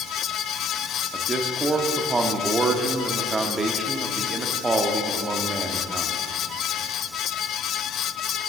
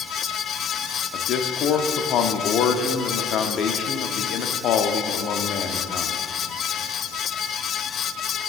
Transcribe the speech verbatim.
A discourse upon the origin and the foundation of the inequality among mankind.